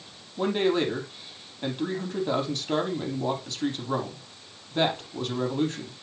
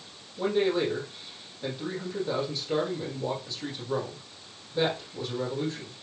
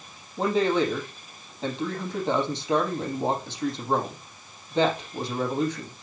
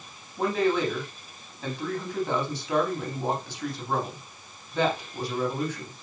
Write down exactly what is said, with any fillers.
One day later, and three hundred thousand starving men walked the streets of Rome. That was a revolution.